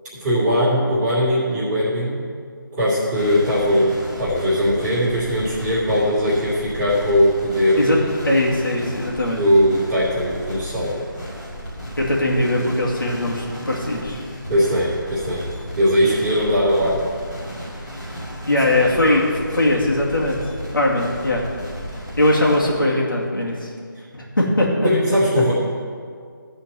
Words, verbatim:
Foi o, Ar, o Armin e o Erwin, quase que estavam os dois a morrer, e depois tinham de escolher qual deles é que ia ficar com o poder. Exato. É isso, é isso, exatamente. Do Titan, do Sol. Eu até tenho de ver porque eles têm os nomes parecidos. Esse tem, esse tem. Eles aí escolheram dar ao ar. Yeah, yeah, foi, foi esse, exatamente. Armin, yeah. Eu achava super irritante no início. Sabes como?